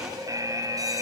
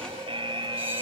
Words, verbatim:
(no speech)